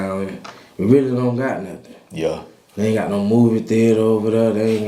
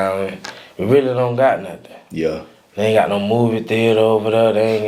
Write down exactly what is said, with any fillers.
I mean, we really don't got nothing. Yeah. They ain't got no movie theater over there. They ain't